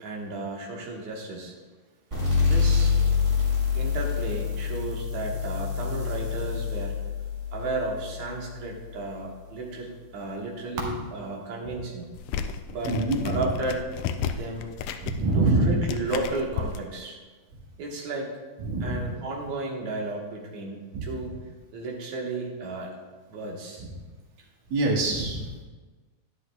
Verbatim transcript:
and uh, social justice. This interplay shows that uh, Tamil writers were aware of Sanskrit uh, liter- uh, literally uh, convincing, but adopted them to fit local context. It's like an ongoing dialogue between two literary uh, words. Yes,